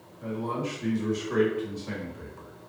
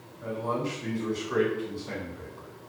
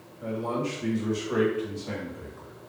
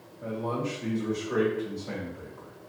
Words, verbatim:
At lunch, these were scraped in sandpaper.